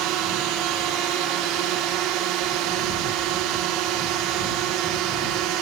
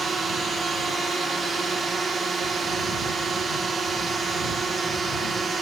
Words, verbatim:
(no speech)